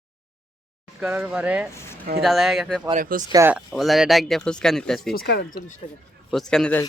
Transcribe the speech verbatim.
করার পরে খিদা লেগে গেছে, পরে ফুচকা বলে ডাক দিয়ে ফুচকা নিতেছি। ফুচকা চল্লিশ টাকা ফুচকা নিতেছি